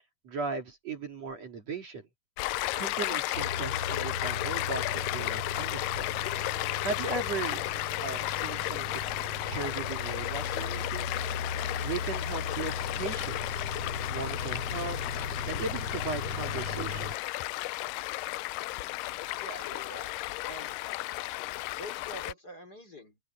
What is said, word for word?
drives even more innovation. Companies invest in design robotic realize chemistry. Have you ever um, seen some of the caregiving robots in movies? They can help lift patients, monitor health, and even provide conversation. Yeah, and those robots are amazing.